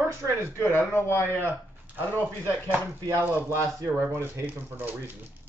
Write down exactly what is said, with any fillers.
Bergstrand is good. I don't know why. Uh, I don't know if he's that Kevin Fiala of last year, where everyone just hates him for no reason.